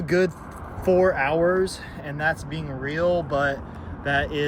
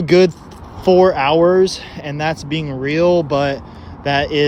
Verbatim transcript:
good four hours, and that's being real, but that is